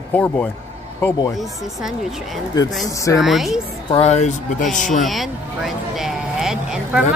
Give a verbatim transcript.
Poor boy. Oh boy. It's a sandwich and it's French sandwich, fries. fries, but that's and shrimp. And bread and for